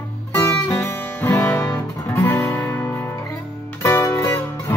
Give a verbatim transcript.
(no speech)